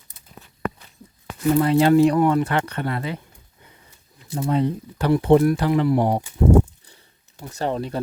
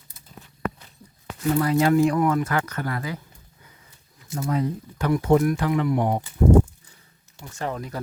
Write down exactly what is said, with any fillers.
น้ำไม้ยามนี้อ่อนคักขนาดได้น้ำไม้ทั้งพ้นทั้งน้ำหมอกทั้งเศร้านี่ก็